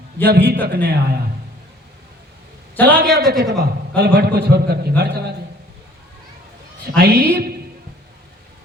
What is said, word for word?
ये अभी तक नहीं आया। चला गया बेटेतवा, कल भट्ट को छोड़ करके घर चला गया। आई